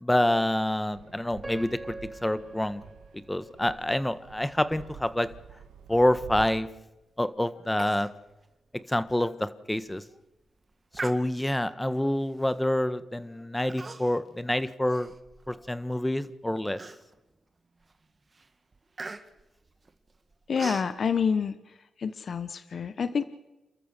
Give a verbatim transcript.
but I don't know, maybe the critics are wrong because I, I know I happen to have like four or five of, of that example of that cases. So yeah, I will rather the ninety four the ninety four percent movies or less. Yeah, I mean, it sounds fair. I think